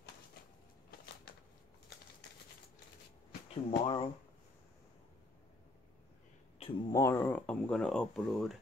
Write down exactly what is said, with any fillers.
Tomorrow, tomorrow I'm gonna upload